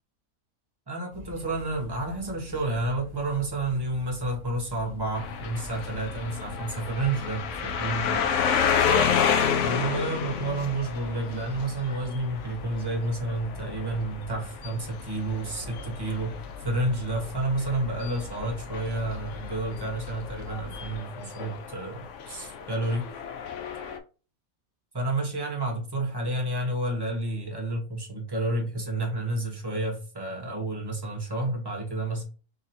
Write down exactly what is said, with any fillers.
انا كنت بتمرن على حسب الشغل، يعني انا بتمرن مثلا يوم مثلا اتمرن الساعه اربعة، من الساعه تلاتة، من الساعه خمسة، في الرينج ده، في الحدود ده. وبتمرن بوش بول ليج، لان مثلا وزني بيكون زايد مثلا تقريبا بتاع خمسة كيلو، ستة كيلو في الرينج ده، فانا مثلا بقلل سعرات شويه. أنا الجدول بتاعي مثلا تقريبا الفين وخمسمية كالوري، فانا ماشي يعني مع دكتور حاليا، يعني هو اللي قال لي قلل خمسمية كالوري، بحيث ان احنا ننزل شويه في اول مثلا شهر، بعد كده مثلا